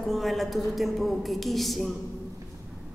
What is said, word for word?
con ela todo o tempo que quixen.